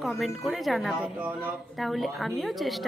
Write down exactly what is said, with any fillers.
comment করে জানাবেন, তাহলে আমিও চেষ্টা